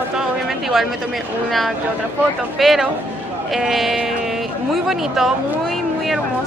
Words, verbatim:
Obviamente igual me tomé una que otra foto, pero eh, muy bonito, muy muy hermoso.